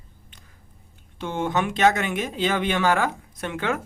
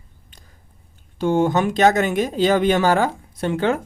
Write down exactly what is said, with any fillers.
तो हम क्या करेंगे, ये अभी हमारा समीकरण